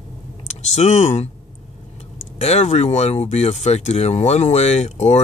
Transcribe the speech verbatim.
soon everyone will be affected in one way or